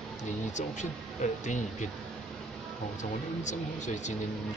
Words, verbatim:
灵异照片，呃，电影片。哦，从人生，所以今天